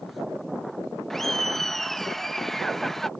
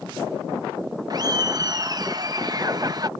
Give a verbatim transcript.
(no speech)